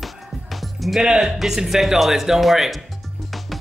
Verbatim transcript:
I'm gonna disinfect all this, don't worry.